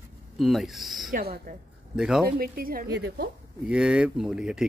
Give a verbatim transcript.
Nice, क्या बात है, दिखाओ मिट्टी झाड़, ये देखो ये मूली है, ठीक।